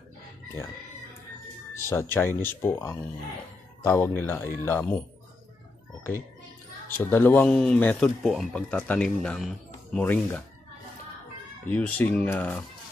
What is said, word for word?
Yan. Sa Chinese po, ang tawag nila ay lamu. Okay? So, dalawang method po ang pagtatanim ng moringa. Using uh,